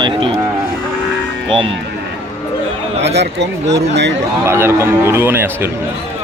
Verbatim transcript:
একটু কম বাজার কম গরু নাই বাজার কম গরুও নেই আজকের